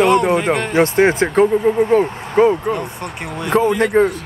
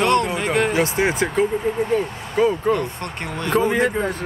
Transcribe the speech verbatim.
Go, go, go. Yo, stay. Go, go, go, go, go. Go, go. No fucking way. Go, nigga.